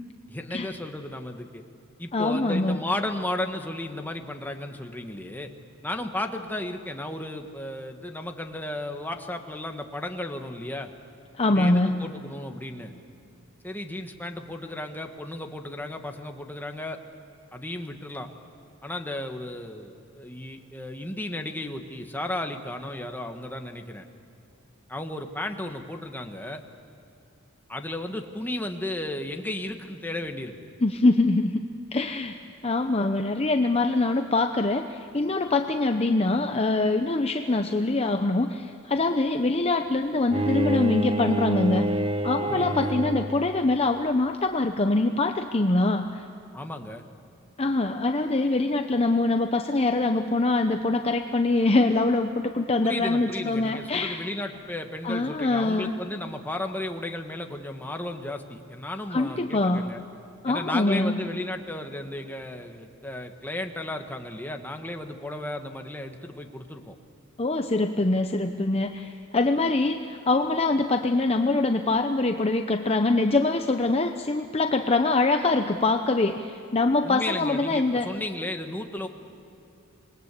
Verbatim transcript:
என்னங்க சொல்றது நாம அதுக்கு? இப்போ அந்த இந்த மாடர்ன் மாடர்ன்னு சொல்லி இந்த மாதிரி பண்றாங்கன்னு சொல்றீங்களே, நானும் பார்த்துட்டு தான் இருக்கேன். நான் ஒரு இது நமக்கு அந்த வாட்ஸ்அப்ல எல்லாம் அந்த படங்கள் வரும் இல்லையா, எதுக்கு போட்டுக்கணும் அப்படின்னு. சரி, ஜீன்ஸ் பேண்ட் போட்டுக்கிறாங்க, பொண்ணுங்க போட்டுக்கிறாங்க, பசங்க போட்டுக்கிறாங்க, அதையும் விட்டுறலாம். ஆனா அந்த ஒரு இந்தி நடிகை ஒத்தி சாரா அலி கானோ யாரோ அவங்க தான் நினைக்கிறேன், அவங்க ஒரு பேண்ட் ஒன்று போட்டிருக்காங்க. அதுல வந்து துணி வந்து எங்க இருக்குன்னு தேட வேண்டியிருக்கு. ஆமாங்க. நிறைய இந்த மாதிரிலாம் நானும் பார்க்குறேன். இன்னொன்னு பார்த்தீங்க அப்படின்னா, அ இன்னொரு விஷயத்த நான் சொல்லியே ஆகணும். அதாவது வெளிநாட்டுலேருந்து வந்து திருமணம் இங்கே பண்றாங்கங்க. அவங்கலாம் பார்த்தீங்கன்னா, அந்த புடவை மேல அவ்வளோ நாட்டமா இருக்காங்க. நீங்க பார்த்துருக்கீங்களா? ஆமாங்க. ஆ அதாவது வெளிநாட்டுல நம்ம நம்ம பசங்க யாராவது அங்க போனா, அந்த பொண்ண கரெக்ட் பண்ணி லவ் லவ் போட்டு கூட்டு புரியுதுங்க, வந்துடுறாங்கன்னு புரியுதுங்க. வச்சுக்கோங்க. நீங்க சொல்றது வெளிநாட்டு பெ ஆ பெண்கள் சொல்றீங்க. அவங்களுக்கு வந்து நம்ம பாரம்பரிய உடைகள் மேல கொஞ்சம் ஆர்வம் ஜாஸ்தி. நானும் அ கண்டிப்பா. கேட்டுருக்கேங்க. ஏன்னா ஆமாங்க. நாங்களே வந்து வெளிநாட்டு இந்த எங்க அ கிளையண்ட் எல்லாம் இருக்காங்க இல்லையா, நாங்களே வந்து புடவை அந்த மாதிரிலாம் எடுத்துட்டு போய் குடுத்துருக்கோம். ஓ! சிறப்புங்க, சிறப்புங்க. அது மாரி அவங்கலாம் வந்து பார்த்தீங்கன்னா, நம்மளோட அந்த பாரம்பரிய புடவை கட்டுறாங்க. நிஜமாவே சொல்றேங்க. சிம்பிளா கட்டுறாங்க. அழகா இருக்கு பார்க்கவே. நம்ம பசங்க உண்மையிலங்க. மட்டும் நீங்க தான் இப்ப இந்த சொன்னீங்களே, இது நூத்துல